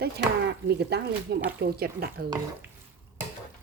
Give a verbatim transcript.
tới cha mi cái tang lên nhưng mà trôi chật đại ở